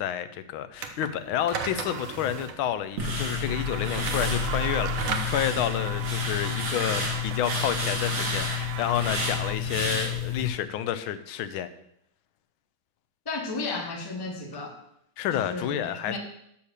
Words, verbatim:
在这个日本，然后第四部突然就到了，就是这个一九零零突然就穿越了，穿越到了就是一个比较靠前的时间，然后呢讲了一些历史中的事事件。但主演还是那几个。是的，主演还